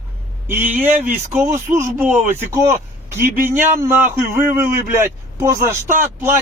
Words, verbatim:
І є військовослужбовець, якого к єбіням нахуй вивели, блядь, поза штат, платять